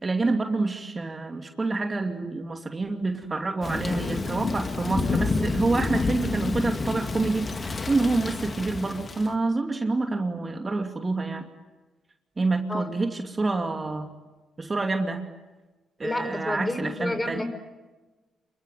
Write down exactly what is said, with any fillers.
الأجانب برضه مش مش كل حاجة المصريين بيتفرّجوا عليها هي تتوقّع في مصر، بس هو أحمد حلمي كان واخدها بطابع كوميدي، وإن هو ممثل كبير برضه، فما أظنش إن هُم كانوا يقدروا يرفضوها يعني. هي ما آه. اتوجّهتش بصورة بصورة جامدة لأ، ده آآ عكس اتوجّهت الأفلام بصورة جامدة التانية.